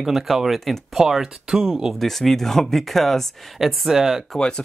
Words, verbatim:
I'm gonna cover it in part two of this video because it's uh, quite